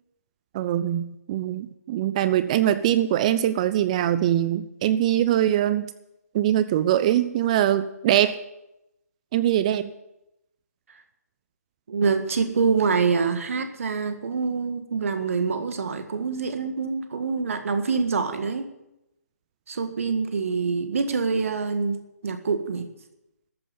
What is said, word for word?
Ờ, ừm, bài mới anh vào team của em xem có gì nào thì em vê hơi ờ, em vê hơi kiểu gợi ấy nhưng mà đẹp, em vê đấy đẹp. Ờ, Chipu ngoài ờ, hát ra cũng làm người mẫu giỏi, cũng diễn cũng, cũng là đóng phim giỏi đấy. Soobin thì biết chơi ờ, nhạc cụ nhỉ?